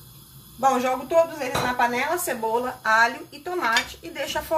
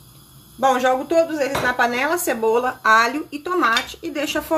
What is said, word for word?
Bom, jogo todos eles na panela, cebola, alho e tomate e deixa